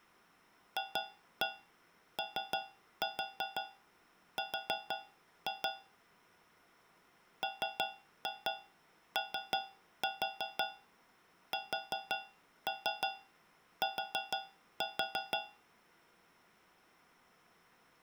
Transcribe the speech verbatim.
(no speech)